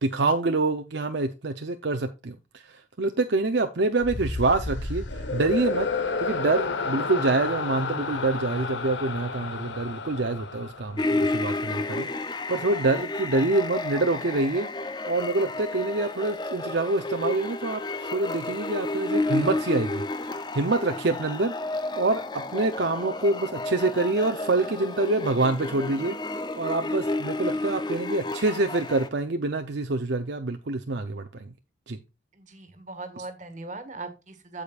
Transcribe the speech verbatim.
दिखाऊँगी लोगों को कि हाँ, मैं इतने अच्छे से कर सकती हूँ। तो लगता है कहीं न कहीं अपने पे आप एक विश्वास रखिए, डरिए मत क्योंकि डर बिल्कुल जायज़ है, मैं मानता हूँ बिल्कुल डर जायज़ है, जब भी आप कोई नया काम करिए, डर बिल्कुल जायज़ होता है उस काम को शुरुआत करने से पहले। पर थोड़ा डर कि डरिए मत, निडर होके रहिए और मेरे को लगता है कहीं न कहीं आप थोड़ा इन सुझावों का इस्तेमाल करेंगे तो आप थोड़ा देखेंगे कि आपके अंदर एक हिम्मत सी आएगी। हिम्मत रखिए अपने अंदर और अपने कामों को बस अच्छे से करिए और फल की चिंता जो है भगवान पे छोड़ दीजिए और आप बस मेरे को लगता है आप कहीं न कहीं अच्छे से फिर कर पाएँगी, बिना किसी सोच-विचार के आप बिल्कुल इसमें आगे बढ़ पाएँगी। जी। जी, बहुत-बहुत धन्यवाद आपकी सुझाव